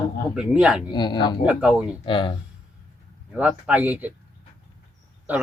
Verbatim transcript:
ผู้เป็นเมียนี่เมียเก่านี่ว่าไป